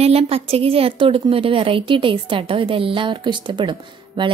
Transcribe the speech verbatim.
എല്ലാം പച്ചക്ക് ചേർത്ത് കൊടുക്കുമ്പോൾ ഒരു വെറൈറ്റി ടേസ്റ്റ് ആട്ടോ. ഇത് എല്ലാവർക്കും ഇഷ്ടപ്പെടും.